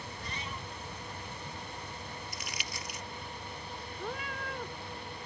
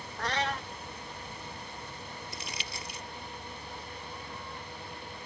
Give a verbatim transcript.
(no speech)